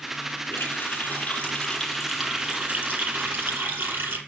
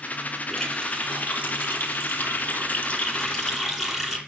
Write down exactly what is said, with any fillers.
(no speech)